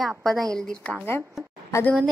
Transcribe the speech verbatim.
அப்போ தான் எழுதியிருக்காங்க. அது வந்து